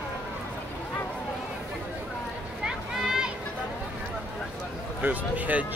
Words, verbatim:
Here's some hedge.